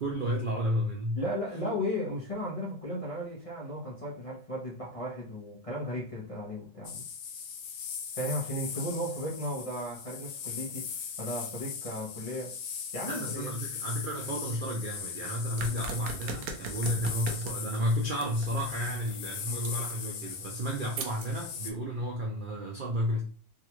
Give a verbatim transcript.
كله هيطلع علماء منه. لا لا لا، وايه المشكله عندنا في الكليه بتاع العلماء دي شائع ان هو كان سايت مش عارف في ماده بحث واحد وكلام غريب كده اتقال عليه وبتاع، فاهم؟ عشان ينسبوا له هو صديقنا وده خريج نفس كليتي فده صديق آه، كليه. يا عم لا بس انا على إيه؟ فكره على فكره الحوار ده مشترك جامد، يعني مثلا مجدي يعقوب عندنا، يعني بقول لك ان هو في- ده انا ما كنتش اعرف الصراحه، يعني اللي هم بيقولوا على احمد زويل كده، بس مجدي يعقوب عندنا بيقولوا ان هو كان آه، سايد بايوكيمستري.